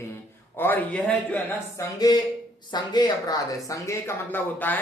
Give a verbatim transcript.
और यह जो है ना संज्ञेय संज्ञेय अपराध है। संज्ञेय का मतलब होता है